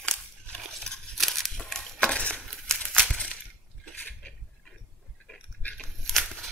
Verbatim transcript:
(no speech)